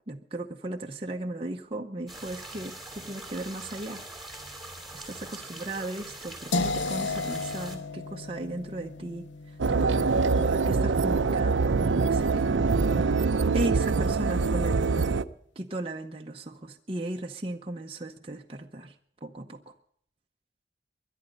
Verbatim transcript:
la- creo que fue la tercera que me lo dijo, me dijo, es que tú tienes que ver más allá. Estás acostumbrada a esto, pero no te pones a pensar qué cosa hay dentro de ti, te pones a observar qué estás comunicando, etcétera. Esa persona fue la que quitó la venda de los ojos y ahí recién comenzó este despertar, poco a poco.